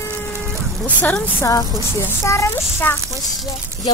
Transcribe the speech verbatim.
Bu sarımsak hoşu. Sarımsak hoşu.